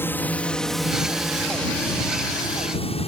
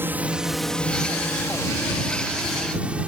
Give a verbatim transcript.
(no speech)